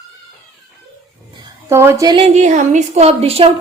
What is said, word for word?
तो चलें जी, हम इसको अब डिश आउट